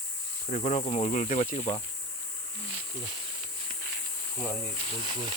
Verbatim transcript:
그래, 그러고 얼굴 대고 찍어봐. 찍어. 그거 아니, 얼굴.